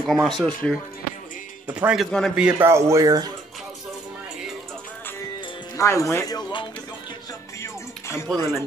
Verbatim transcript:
on my sister. The prank is gonna be about where I went. I'm pulling a